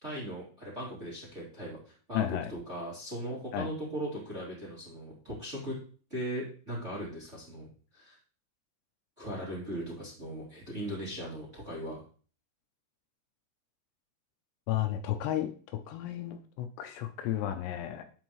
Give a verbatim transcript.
タイの、あれ、バンコクでしたっけ、タイは。バンコクはいはい。とか、その他はい。のところと比べてのその特色ってなんかあるんですか？そのクアラルンプールとかその、えっと、インドネシアの都会は。まあね、都会、都会の特色はね、